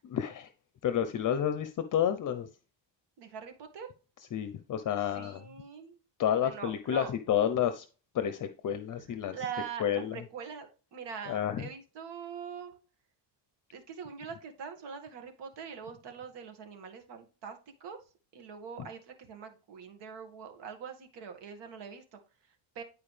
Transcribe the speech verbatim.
Pero si las has visto todas las... ¿De Harry Potter? Sí, o sea, Sí. todas las Bueno, películas y no. todas las presecuelas y las La, las secuelas. precuelas, mira, Ah, he visto. Es que según yo las que están son las de Harry Potter y luego están los de los animales fantásticos y luego hay otra que se llama Grindelwald, algo así creo, esa no la he visto.